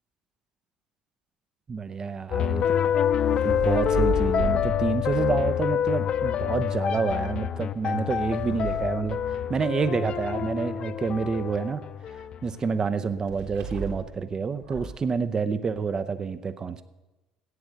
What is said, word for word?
बढ़िया यार, ये तो बहुत सही चीज़ है। मतलब तीन सौ से ज़्यादा तो मतलब बहुत ज़्यादा हुआ यार। मतलब मैंने तो एक भी नहीं देखा है। मतलब मैंने एक देखा था यार। मैंने एक मेरी वो है ना, जिसके मैं गाने सुनता हूँ बहुत ज़्यादा, सीधे मौत करके है वो, तो उसकी मैंने दिल्ली पे हो रहा था कहीं पे कॉन्सर्ट,